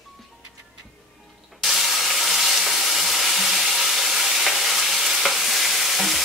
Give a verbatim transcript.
(no speech)